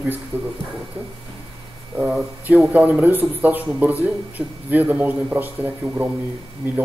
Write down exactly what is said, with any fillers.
ако искате да атакувате. Тия локални мрежи са достатъчно бързи, че вие да може да им пращате някакви огромни милиони